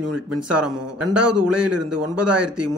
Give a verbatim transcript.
unit மின்சாரமும் இரண்டாவது உலையிலிருந்து ஒன்பதாயிரத்தி